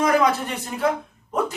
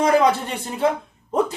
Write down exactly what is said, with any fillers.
맞춰져 있으니까 어떻게